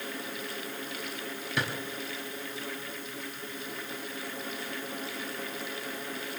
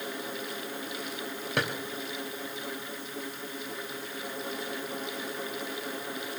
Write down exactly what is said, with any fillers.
(no speech)